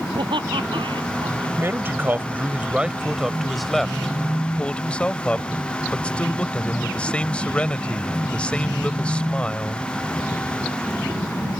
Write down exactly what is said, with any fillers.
Merejikov drew his right foot up to his left, pulled himself up, but still looked at him with the same serenity and the same little smile.